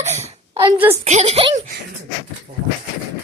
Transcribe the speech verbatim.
I'm just kidding.